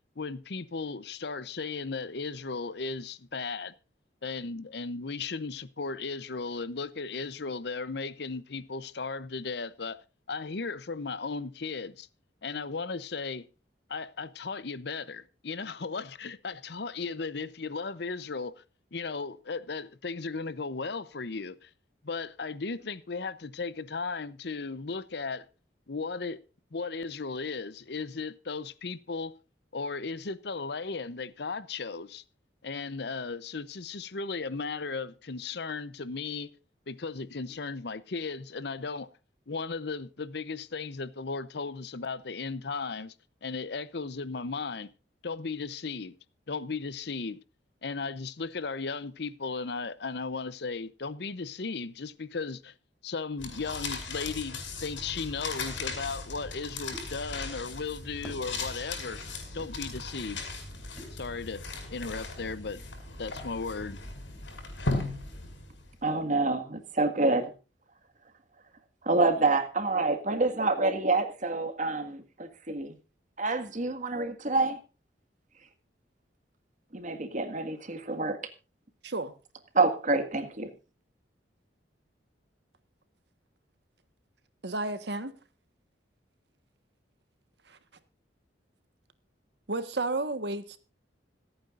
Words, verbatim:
when people start saying that Israel is bad and and we shouldn't support Israel, and look at Israel, they're making people starve to death. Uh, I hear it from my own kids, and I want to say, I, I taught you better. You know, like I taught you that if you love Israel, you know, that, that things are going to go well for you. But I do think we have to take a time to look at what it what Israel is. Is it those people, or is it the land that God chose? And uh, so it's, it's just really a matter of concern to me, because it concerns my kids. And I don't, one of the, the biggest things that the Lord told us about the end times, and it echoes in my mind, don't be deceived. Don't be deceived. And I just look at our young people, and I and I want to say, don't be deceived. Just because some young lady thinks she knows about what Israel's done or will do or whatever, don't be deceived. Sorry to interrupt there, but that's my word. Oh no, that's so good. I love that. All right, Brenda's not ready yet, so um, let's see. Ez, do you want to read today? You may be getting ready too for work. Sure. Oh, great. Thank you. Isaiah ten. What sorrow awaits